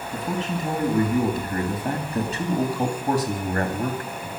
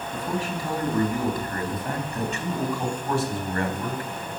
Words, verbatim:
The fortune teller revealed to her the fact that two occult forces were at work